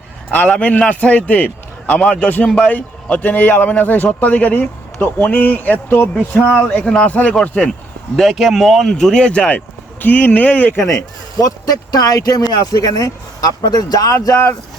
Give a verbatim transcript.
আলামিন নার্সারিতে আমার জসিম ভাই হচ্ছেন এই আলামিন নার্সারির স্বত্বাধিকারী। তো উনি এত বিশাল একটা নার্সারি করছেন, দেখে মন জুড়িয়ে যায়। কি নেই এখানে, প্রত্যেকটা আইটেমে আছে এখানে। আপনাদের যার যার